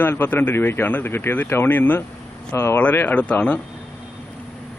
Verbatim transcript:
നാൽപ്പത്തിരണ്ട് രൂപയ്ക്കാണ് ഇത് കിട്ടിയത്. ടൗണിൽ നിന്ന് വളരെ അടുത്താണ്.